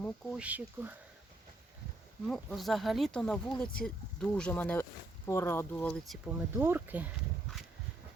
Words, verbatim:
У кущику. Ну, взагалі-то на вулиці дуже мене порадували ці помидорки.